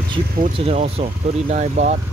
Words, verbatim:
Cheap food today also thirty-nine baht.